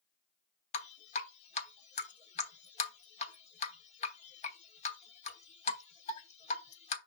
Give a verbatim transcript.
(no speech)